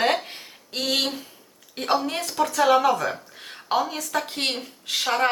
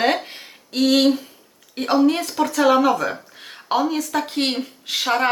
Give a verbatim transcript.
i, i on nie jest porcelanowy. On jest taki szara.